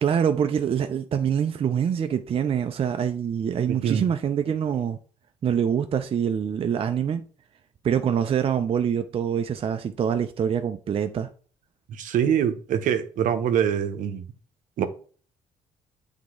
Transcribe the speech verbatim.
Claro, porque la- también la influencia que tiene, o sea, hay, hay muchísima Ujú. gente que no, no le gusta así el, el anime, pero conoce Dragon Ball y vio todo y se sabe así toda la historia completa. Sí, es que Dragon Ball es un- no,